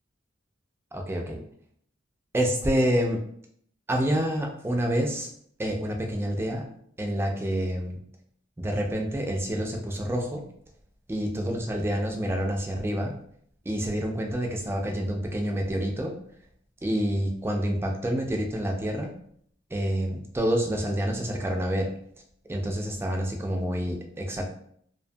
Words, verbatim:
Okey, okey. Este, había una vez, eh, una pequeña aldea en la que de repente el cielo se puso rojo y todos los aldeanos miraron hacia arriba y se dieron cuenta de que estaba cayendo un pequeño meteorito y cuando impactó el meteorito en la Tierra, eh, todos los aldeanos se acercaron a ver y entonces estaban así como muy exa